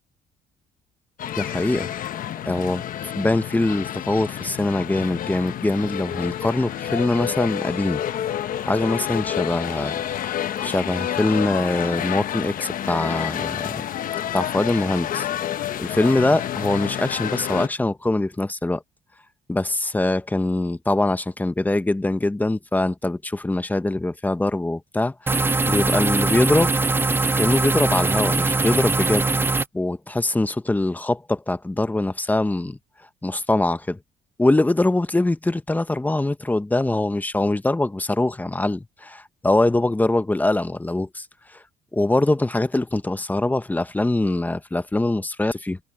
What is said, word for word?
دي حقيقة. هو باين فيه التطور في السينما جامد جامد جامد. لو هنقارنه بفيلم مثلا قديم، حاجة مثلا شبه شبه فيلم آه، مواطن إكس بتاع بتاع فؤاد المهندس. الفيلم ده هو مش أكشن بس، هو أكشن وكوميدي في نفس الوقت. بس آه، كان طبعا عشان كان بداية جدا جدا، فأنت بتشوف المشاهد اللي بيبقى فيها ضرب وبتاع، بيبقى اللي بيضرب كأنه بيضرب على الهوا مش بيضرب بجد. وتحس إن صوت الخبطة بتاعت الضرب نفسها م- مصطنعة كده. واللي بيضربه بتلاقيه بيطير تلاتة أربعة متر قدام. هو مش هو مش ضربك بصاروخ يا معلم، ده هو يا دوبك ضربك بالقلم ولا بوكس. وبرضه من الحاجات اللي كنت بستغربها في الأفلام في الأفلام المصرية فيه